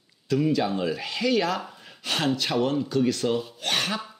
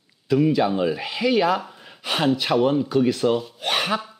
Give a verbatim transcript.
등장을 해야 한 차원 거기서 확